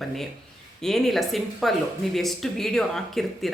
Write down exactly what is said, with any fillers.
ಬನ್ನಿ. ಏನಿಲ್ಲ, ಸಿಂಪಲ್ಲು. ನೀವು ಎಷ್ಟು ವೀಡಿಯೋ ಹಾಕಿರ್ತೀರ